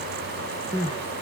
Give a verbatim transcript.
Hmm.